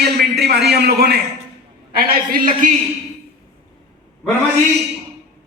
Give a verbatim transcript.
Elementary मारी हम लोगों ने, and I feel lucky. Verma ji